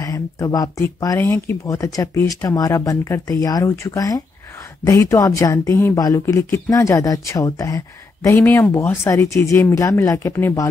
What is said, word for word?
है। तो अब आप देख पा रहे हैं कि बहुत अच्छा पेस्ट हमारा बनकर तैयार हो चुका है। दही तो आप जानते हैं बालों के लिए कितना ज्यादा अच्छा होता है। दही में हम बहुत सारी चीजें मिला मिला के अपने बालों